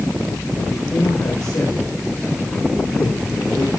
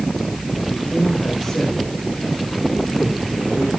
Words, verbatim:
It's not acceptable to put